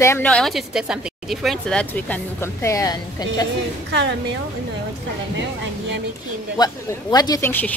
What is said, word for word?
Same? No, I want you to take something different so that we can compare and contrast. Uh, caramel. No, I want caramel, and you're making the what, what do you think she should